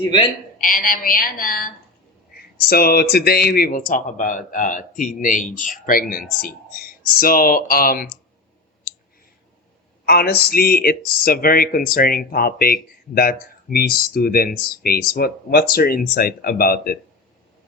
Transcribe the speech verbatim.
Steven. And I'm Rihanna. So today we will talk about uh, teenage pregnancy. So um, honestly, it's a very concerning topic that we students face. What What's your insight about it?